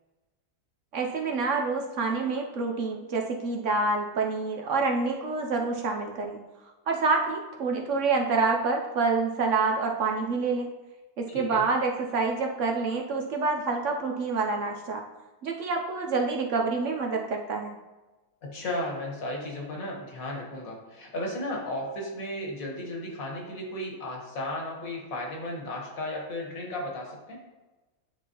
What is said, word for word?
ऐसे में ना रोज खाने में प्रोटीन जैसे कि दाल, पनीर और अंडे को जरूर शामिल करें और साथ ही थोड़े थोड़े अंतराल पर फल, सलाद और पानी भी ले लें। इसके ठीक है। बाद एक्सरसाइज जब कर लें तो उसके बाद हल्का प्रोटीन वाला नाश्ता जो कि आपको जल्दी रिकवरी में मदद करता है। अच्छा, मैं इन सारी चीज़ों का ना ध्यान रखूँगा। अ, वैसे ना ऑफ़िस में जल्दी-जल्दी खाने के लिए कोई आसान और कोई फ़ायदेमंद नाश्ता या फिर ड्रिंक आप बता सकते हैं?